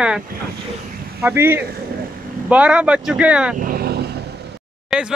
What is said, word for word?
अभी बारह बज चुके हैं।